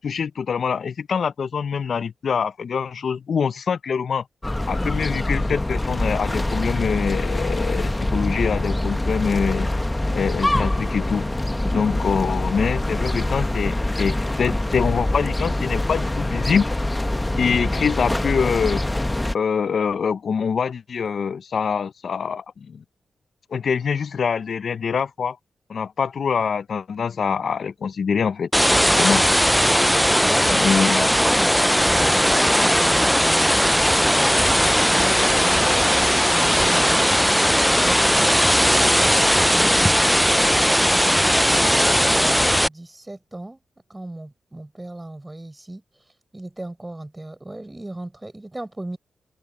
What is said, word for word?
touché totalement là. Et c'est quand la personne même n'arrive plus à faire grand-chose, où on sent clairement, à première vue, que cette personne a des problèmes euh, psychologiques, a des problèmes euh, psychiatriques et tout. Donc, euh, mais c'est vrai que quand c'est, c'est, c'est, on va pas dire quand ce n'est pas du tout visible, et que ça peut, euh, euh, euh, comme on va dire, euh, ça, ça intervient juste des, des, des rares fois, on n'a pas trop la tendance à, à les considérer en fait. dix-sept ans, quand mon, mon père l'a envoyé ici, il était encore en terre. Ouais, il rentrait, il était en premier.